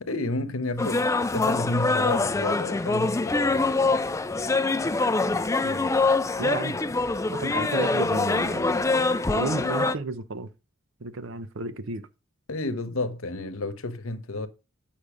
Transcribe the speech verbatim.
اي ممكن ياخذ. Down, pass it around. seventy-two bottles of beer in the wall. seventy-two bottles of beer in the wall. seventy-two bottles of beer. Take one down, pass it around. تنقز وخلاص. إذا كذا يعني فريق كثير. اي بالضبط، يعني لو تشوف لك انت ذول